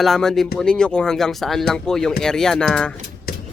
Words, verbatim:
Alaman din po ninyo kung hanggang saan lang po yung area na